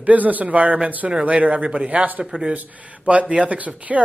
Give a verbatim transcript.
business environment. Sooner or later, everybody has to produce, but the ethics of care